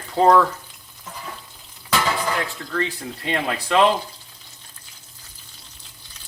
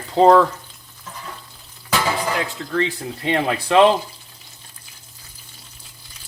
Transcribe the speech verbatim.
pour this extra grease in the pan like so.